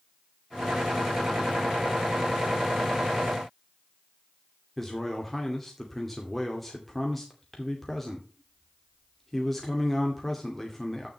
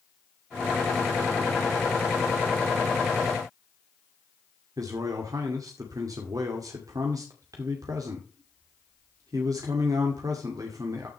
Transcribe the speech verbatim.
His Royal Highness, the Prince of Wales, had promised to be present. He was coming on presently from the